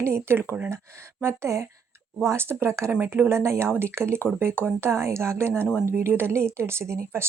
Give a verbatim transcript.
ಇಲ್ಲಿ ತಿಳ್ಕೊಳ್ಳೋಣ. ಮತ್ತು ವಾಸ್ತು ಪ್ರಕಾರ ಮೆಟ್ಲುಗಳನ್ನು ಯಾವ ದಿಕ್ಕಲ್ಲಿ ಕೊಡಬೇಕು ಅಂತ ಈಗಾಗಲೇ ನಾನು ಒಂದು ವಿಡಿಯೋದಲ್ಲಿ ತಿಳಿಸಿದ್ದೀನಿ. ಫಸ್ಟ್